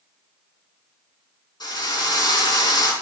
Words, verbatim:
(no speech)